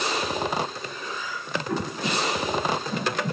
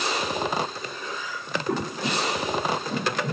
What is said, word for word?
(no speech)